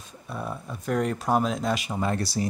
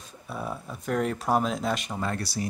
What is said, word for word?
uh, a very prominent national magazine.